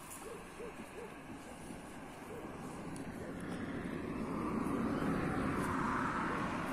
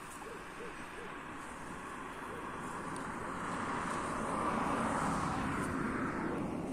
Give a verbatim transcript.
(no speech)